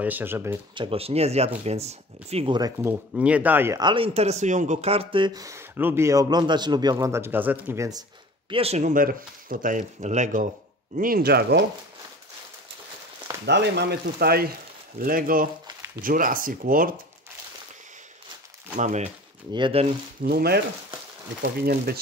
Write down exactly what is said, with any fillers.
Boję się, żeby czegoś nie zjadł, więc figurek mu nie daję. Ale interesują go karty, lubi je oglądać, lubi oglądać gazetki, więc pierwszy numer tutaj Lego Ninjago. Dalej mamy tutaj Lego Jurassic World. Mamy jeden numer i powinien być